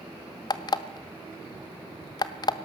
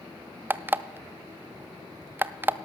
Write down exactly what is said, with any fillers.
(no speech)